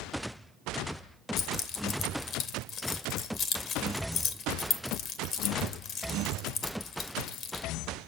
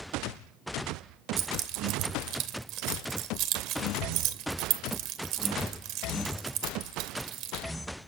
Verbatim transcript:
(no speech)